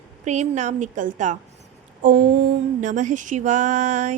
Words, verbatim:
प्रेम नाम निकलता। ओम नमः शिवाय।